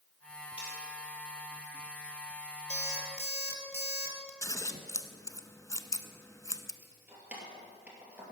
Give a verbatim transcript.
(no speech)